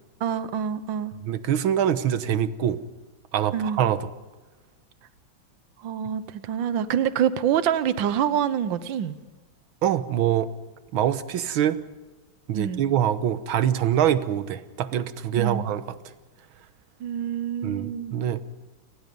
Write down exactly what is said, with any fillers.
어, 어, 어. 근데 그 순간은 진짜 재밌고 안 아파 음. 하나도. 어, 대단하다. 근데 그 보호 장비 다 하고 하는 거지? 어, 뭐 마우스피스 이제 끼고 음. 하고 다리 정강이 보호대 딱 이렇게 두 개 하고 음. 하는 것 같아. 음, 음. 근데